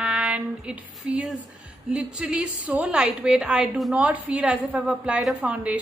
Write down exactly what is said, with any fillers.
and it feels literally so lightweight. I do not feel as if I've applied a foundation.